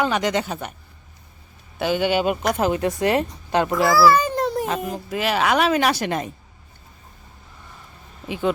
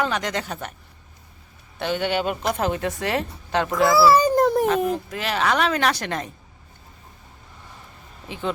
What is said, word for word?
না দিয়ে দেখা যায়। তাই ওই জায়গায় আবার কথা হইতেছে, তারপরে আবার হাত মুখ দিয়ে আলামিন আসে নাই ই